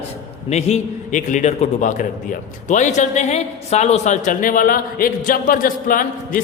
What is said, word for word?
ने ही एक लीडर को डुबा के रख दिया। तो आइए चलते हैं सालों साल चलने वाला एक जबरदस्त प्लान जिस